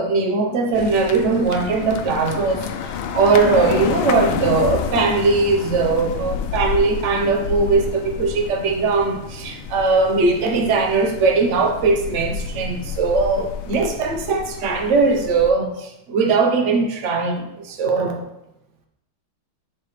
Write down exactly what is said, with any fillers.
name of the film, everyone wanted the plazos or uh, you know what the families uh, uh, family kind of movies, kabhi khushi kabhi gum, uh, meet the designers wedding outfits mainstream, so let's sunset standards uh, without even trying. So